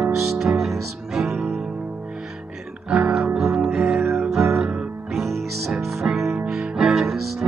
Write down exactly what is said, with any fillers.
who steers me, and I will never be set free as